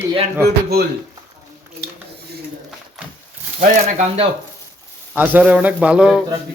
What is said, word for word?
and beautiful. ভাই অনেক গান দাও। আসারে অনেক ভালো